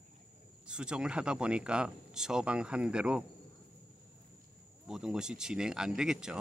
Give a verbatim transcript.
수정을 하다 보니까 처방한 대로 모든 것이 진행 안 되겠죠.